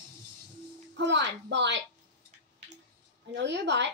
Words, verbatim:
Come on, bot. I know you're a bot.